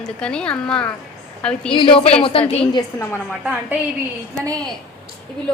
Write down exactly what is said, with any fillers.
అందుకని అమ్మ అవి తీసి లోపల మొత్తం క్లీన్ చేస్తున్నాం అనమాట. అంటే ఇవి ఇట్లనే ఇవి